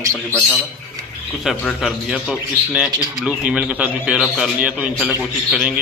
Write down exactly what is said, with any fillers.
ऊपर के बैठा था उसको सेपरेट कर दिया। तो इसने इस ब्लू फीमेल के साथ भी पेयर अप कर लिया। तो इंशाल्लाह कोशिश करेंगे